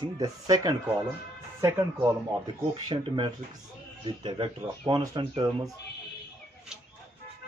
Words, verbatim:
in the second column, second column of the coefficient matrix with the vector of constant terms